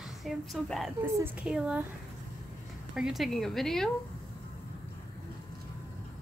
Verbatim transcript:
I am so bad. This is Kayla. Are you taking a video?